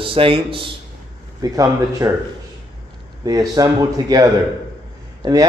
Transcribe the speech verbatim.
saints become the church. They assemble together. And the